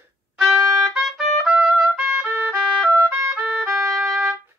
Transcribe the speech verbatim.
(no speech)